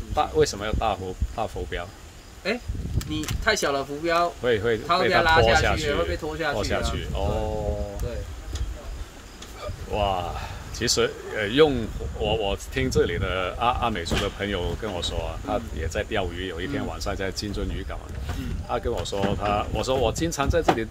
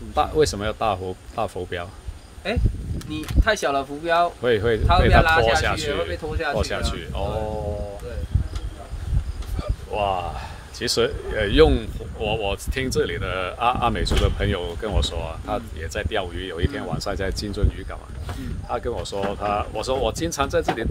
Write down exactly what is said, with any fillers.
大为什么要大浮大浮标？哎、欸，你太小了浮标会会它会被它拉下去，会被拖下去。拖下去哦。对。哇，其实呃，用我我听这里的阿阿美族的朋友跟我说，他也在钓鱼，有一天晚上在金樽渔港啊，嗯、他跟我说他我说我经常在这里。